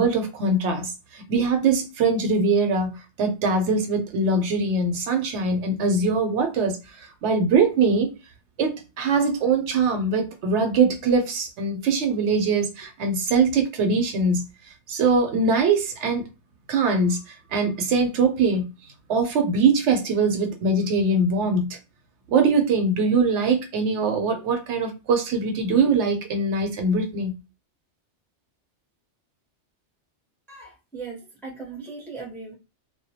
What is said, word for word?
world of contrast. We have this French Riviera that dazzles with luxury and sunshine and azure waters, while Brittany, it has its own charm with rugged cliffs and fishing villages and Celtic traditions. So Nice and Cannes and Saint Tropez offer beach festivals with Mediterranean warmth. What do you think? Do you like any or what what kind of coastal beauty do you like in Nice and Brittany? Yes, I completely agree